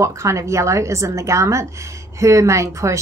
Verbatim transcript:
what kind of yellow is in the garment. Her main push